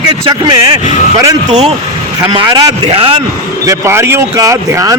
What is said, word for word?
के चक में है, परंतु हमारा ध्यान व्यापारियों का ध्यान